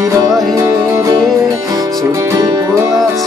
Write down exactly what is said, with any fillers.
रहे रे सुर्तीको